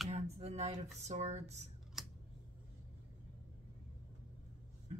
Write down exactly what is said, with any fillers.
and the Knight of Swords.